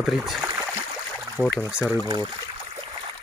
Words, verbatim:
Смотрите, вот она вся рыба вот.